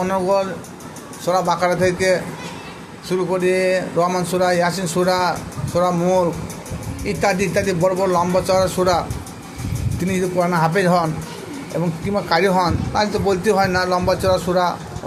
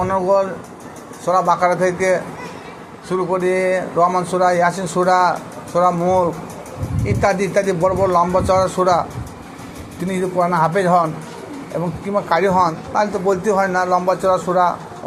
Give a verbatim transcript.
মনোগল সোরা বাকারা থেকে শুরু করে রহমান সূরা, ইয়াসিন সূরা, সূরা মুলক ইত্যাদি ইত্যাদি বড় বড় লম্বা চড়া সূরা তিনি যদি কোরআন হাফেজ হন এবং কিংবা কারি হন তাহলে তো বলতে হয় না লম্বা চড়া সূরা